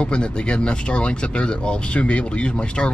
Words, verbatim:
Hoping that they get enough Starlinks up there that I'll soon be able to use my Starlink